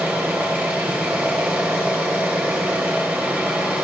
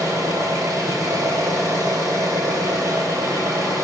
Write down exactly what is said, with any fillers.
(no speech)